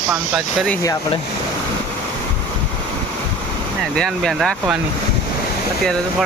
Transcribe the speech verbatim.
કામકાજ કરી છે આપણે ધ્યાન બેન રાખવાની અત્યારે તો